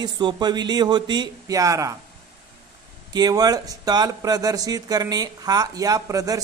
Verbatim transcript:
सोपविली होती प्यारा। केवळ स्टॉल प्रदर्शित करणे हा या प्रदर्शन